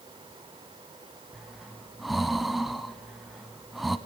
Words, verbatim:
(no speech)